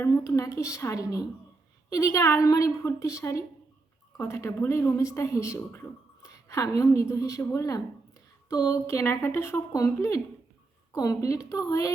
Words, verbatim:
মতো নাকি শাড়ি নেই, এদিকে আলমারি ভর্তি শাড়ি। কথাটা বলেই রমেশ তা হেসে উঠল। আমিও মৃদু হেসে বললাম, তো কেনাকাটা সব কমপ্লিট? কমপ্লিট তো হয়ে